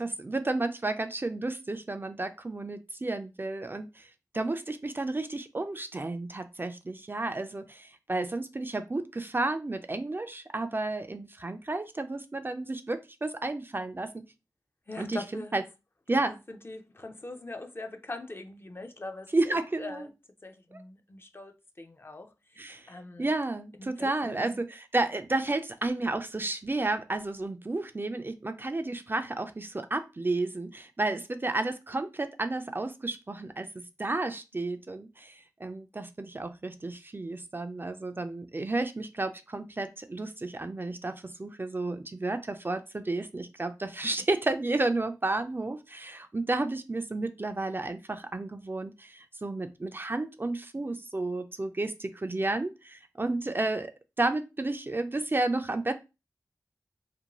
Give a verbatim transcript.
Das wird dann manchmal ganz schön lustig, wenn man da kommunizieren will. Und da musste ich mich dann richtig umstellen tatsächlich, ja. Also, weil sonst bin ich ja gut gefahren mit Englisch, aber in Frankreich, da muss man dann sich wirklich was einfallen lassen. Ja, Und ich finde dafür halt ja, sind die Franzosen ja auch sehr bekannt irgendwie, ne? Ich glaube, es ist ja, echt, äh, genau. tatsächlich 'n 'n Stolzding auch. Ähm, Ja, in total. welchen Also, da äh, da fällt's einem ja auch so schwer, also, so 'n Buch nehmen. Ich man kann ja die Sprache auch nicht so ablesen, weil es wird ja alles komplett anders ausgesprochen, als es dasteht. Und, ähm, das finde ich auch richtig fies dann. Also, dann, äh, höre ich mich, glaube ich, komplett lustig an, wenn ich da versuche, so die Wörter vorzulesen. Ich glaube, da versteht dann jeder nur Bahnhof. Und da habe ich mir so mittlerweile einfach angewohnt, so mit mit Hand und Fuß so zu gestikulieren. Und, äh, damit bin ich, äh, bisher noch am